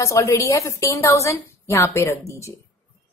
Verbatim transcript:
Already है fifteen thousand, यहाँ पे रख दीजिए।